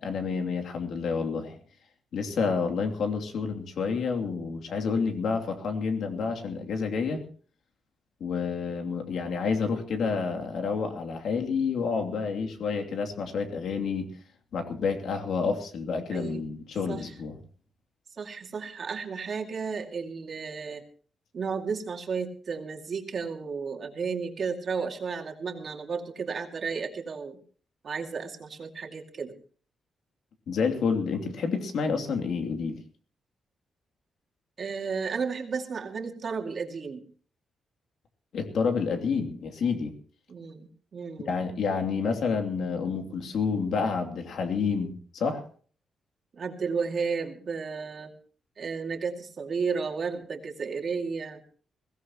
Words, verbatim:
انا مية مية الحمد لله والله. لسه والله مخلص شغل من شوية، ومش عايز اقول لك بقى فرحان جدا بقى عشان الاجازة جاية. ويعني عايز اروح كده اروق على حالي واقعد بقى ايه شوية كده، اسمع شوية اغاني مع كوباية قهوة، افصل بقى كده ايوه، من شغل صح الاسبوع. صح صح. احلى حاجة ال- نقعد نسمع شوية مزيكا واغاني كده تروق شوية على دماغنا. انا برضو كده قاعدة رايقة كده و... وعايزة اسمع شوية حاجات كده. زي الفل. انت بتحبي تسمعي اصلا ايه؟ قوليلي. آه، انا بحب اسمع اغاني الطرب القديم. الطرب القديم يا سيدي. مم. مم. يعني يعني مثلا ام كلثوم بقى، عبد الحليم، صح؟ عبد الوهاب، آه، آه، نجاة الصغيرة، وردة الجزائرية.